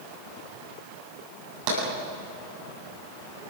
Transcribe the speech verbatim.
(no speech)